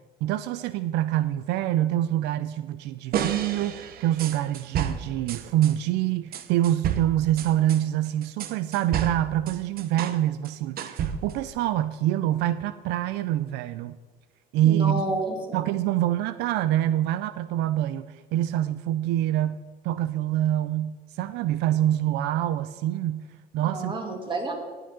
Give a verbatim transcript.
Então, se você vem pra cá no inverno, tem uns lugares tipo de, de vinho, tem uns lugares de, de fondue, tem uns, tem uns restaurantes assim, super, sabe, pra, pra coisa de inverno mesmo, assim. O pessoal aqui, Elô, vai pra praia no inverno. E só Nossa. que eles não vão nadar, né? Não vai lá pra tomar banho. Eles fazem fogueira, toca violão, sabe? Faz uns luau assim. Nossa, Ah, muito legal.